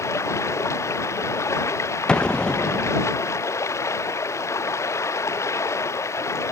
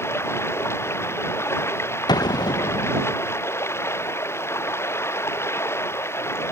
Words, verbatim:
(no speech)